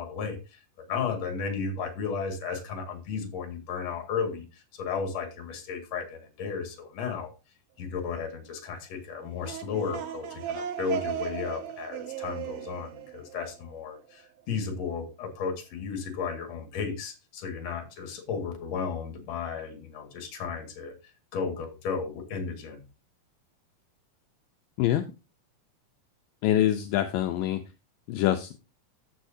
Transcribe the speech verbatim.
away or not. And then you like realize that's kind of unfeasible and you burn out early. So that was like your mistake right then and there. So now you go ahead and just kind of take a more slower approach and kind of build your way up as time goes on, because that's the more feasible approach for you, is to go at your own pace. So you're not just overwhelmed by, you know, just trying to go, go, go in the gym. Yeah, it is definitely just